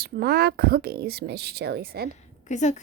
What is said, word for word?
More cookies, Miss Chili said. Because